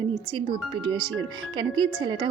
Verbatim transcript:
নিচ্ছি দুধ পিডিয়াশিওর, কেন কি ছেলেটা